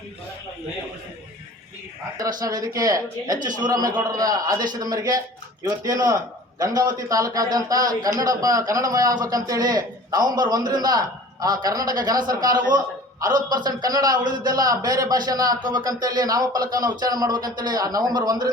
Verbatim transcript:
ರಕ್ಷಣಾ ವೇದಿಕೆ ಎಚ್ ಶಿವರಾಮೇಗೌಡರ ಆದೇಶದ ಮೇರೆಗೆ ಇವತ್ತೇನು ಗಂಗಾವತಿ ತಾಲೂಕಾದ್ಯಂತ ಕನ್ನಡ ಕನ್ನಡಮಯ ಆಗ್ಬೇಕಂತೇಳಿ ನವೆಂಬರ್ ಒಂದರಿಂದ ಕರ್ನಾಟಕ ಘನ ಸರ್ಕಾರವು ಅರವತ್ತು ಪರ್ಸೆಂಟ್ ಕನ್ನಡ ಉಳಿದಿದ್ದೆಲ್ಲ ಬೇರೆ ಭಾಷೆನ ಹಾಕೋಬೇಕಂತೇಳಿ ನಾಮಫಲಕನ ಉಚ್ಚಾರಣೆ ಮಾಡ್ಬೇಕಂತೇಳಿ ನವೆಂಬರ್ ಒಂದರಿಂದ